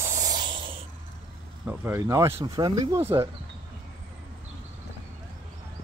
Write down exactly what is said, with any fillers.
Not very nice and friendly, was it?